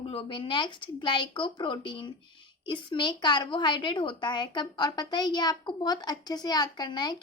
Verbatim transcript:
Haemoglobin. Next glycoprotein, इसमें carbohydrate होता है। कब और पता है ये आपको बहुत अच्छे से याद करना है